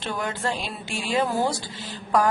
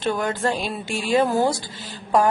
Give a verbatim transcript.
towards the interior most part